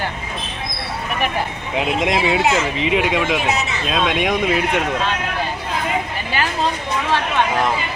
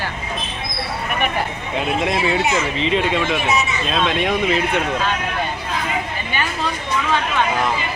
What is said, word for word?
കാരണം ഇന്നലെ ഞാൻ മേടിച്ചായിരുന്നു വീഡിയോ എടുക്കാൻ വേണ്ടി വന്നേ. ഞാൻ മെനയാന്ന് മേടിച്ചായിരുന്നു. ആ